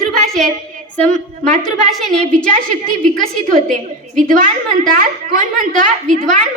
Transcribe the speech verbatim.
मातृभाषेत मातृभाषेने विचारशक्ती विकसित होते. विद्वान म्हणतात, कोण म्हणतं? विद्वान